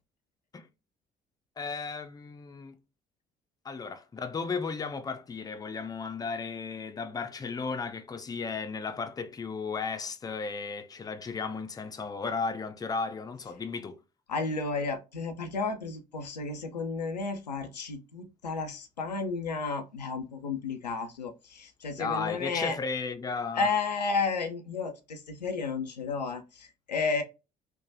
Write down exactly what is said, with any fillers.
Ehm, allora, da dove vogliamo partire? Vogliamo andare da Barcellona, che così è nella parte più est e ce la giriamo in senso orario, antiorario, non so, dimmi tu. Allora, p- partiamo dal presupposto che secondo me farci tutta la Spagna beh, è un po' complicato. Cioè, secondo Dai, che ce me, frega. eh, io tutte queste ferie non ce l'ho, eh.